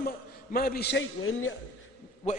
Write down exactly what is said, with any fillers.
ما بشيء وإني